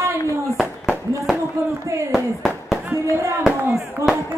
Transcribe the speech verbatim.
Años, lo hacemos con ustedes, celebramos con las